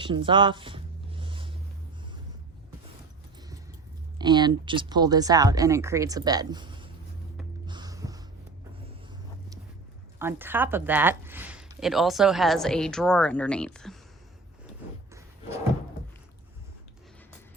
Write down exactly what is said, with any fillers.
off and just pull this out and it creates a bed. On top of that, it also has a drawer underneath.